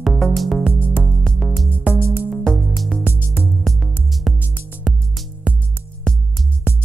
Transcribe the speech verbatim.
(no speech)